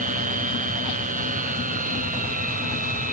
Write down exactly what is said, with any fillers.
(no speech)